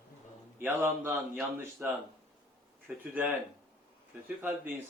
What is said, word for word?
yalandan, yanlıştan, kötüden, kötü kalpli insan